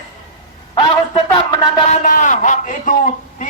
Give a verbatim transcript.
Ako sa tam, menandana hak itu